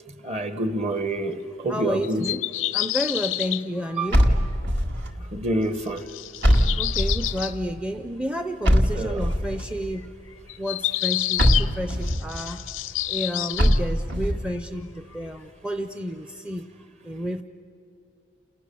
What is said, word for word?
Hi, good morning. Hope How you are are you good. today? I'm very well, thank you. And you? Doing fine. Okay, good to have you again. We'll be having conversation on friendship, what friendship, true friendship are. Um, if there's real friendship, the um, quality you will see in real.